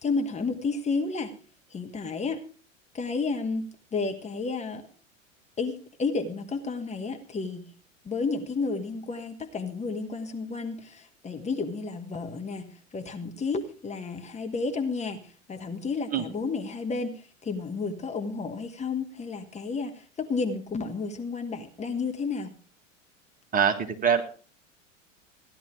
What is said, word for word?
cho mình hỏi một tí xíu là hiện tại á, cái um, về cái uh, ý, ý định mà có con này á, thì với những cái người liên quan, tất cả những người liên quan xung quanh, ví dụ như là vợ nè, rồi thậm chí là hai bé trong nhà, và thậm chí là cả ừ. bố mẹ hai bên, thì mọi người có ủng hộ hay không, hay là cái uh, góc nhìn của mọi người xung quanh bạn đang như thế nào? À thì thực ra